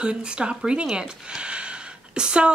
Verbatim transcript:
couldn't stop reading it. So